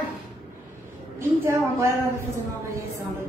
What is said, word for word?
Então, agora ela vai fazer uma avaliação da